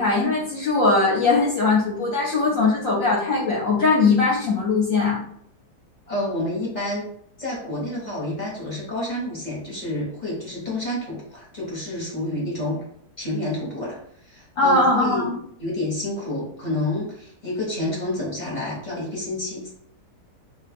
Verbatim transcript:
啊，因为其实我也很喜欢徒步，但是我总是走不了太远。我不知道你一般是什么路线啊？呃，我们一般在国内的话，我一般走的是高山路线，就是会就是登山徒步啊，就不是属于那种平原徒步了。哦呃，会哦有点辛苦，可能一个全程走下来要一个星期。